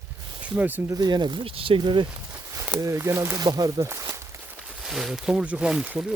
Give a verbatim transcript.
Şu mevsimde de yenebilir. Çiçekleri e, genelde baharda e, tomurcuklanmış oluyor.